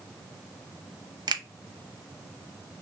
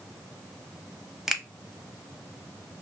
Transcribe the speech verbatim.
(no speech)